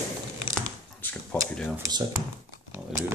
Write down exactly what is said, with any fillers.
I'm just going to pop you down for a second while they do that.